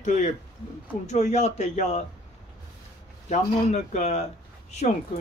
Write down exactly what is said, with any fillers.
对工作要得要，咱们那个胸口。